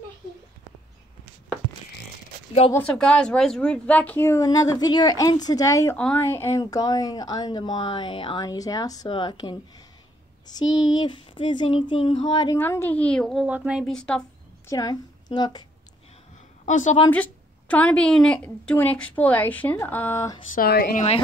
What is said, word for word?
Yo, what's up guys, RazRoots back here with another video, and today I am going under my auntie's house so I can see if there's anything hiding under here, or like maybe stuff, you know, look, on stuff. I'm just trying to be in, do an exploration, uh, so anyway.